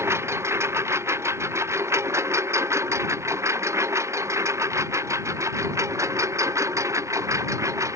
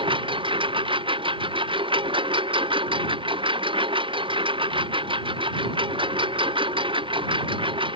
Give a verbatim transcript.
(no speech)